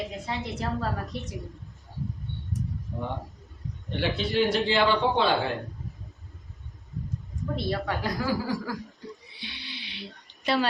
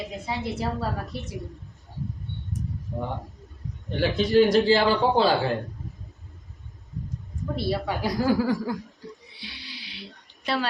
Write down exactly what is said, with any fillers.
એટલે સાંજે જમવામાં ખીચડી. હા એટલે ખીચડીની જગ્યાએ આપણે પકોડા ખાય. થોડી અકલ તમારે